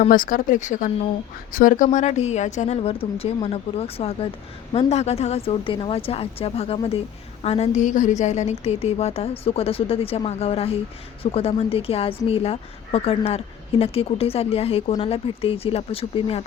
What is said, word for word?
नमस्कार प्रेक्षकांनो, स्वर्ग मराठी या चॅनलवर तुमचे मनपूर्वक स्वागत. मन धागा धागा जोडते नवाच्या आजच्या भागामध्ये आनंदी ही घरी जायला निघते तेव्हा आता सुखदासुद्धा तिच्या मागावर आहे. सुखदा म्हणते की आज मी हिला पकडणार. ही नक्की कुठे चालली आहे, कोणाला भेटते, हिची लपाछुपी मी आता